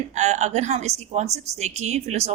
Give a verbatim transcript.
अगर हम इसकी कॉन्सेप्ट्स देखें, फिलोसॉफी